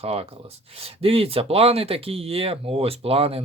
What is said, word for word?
Хакалас. Дивіться, плани такі є. Ось плани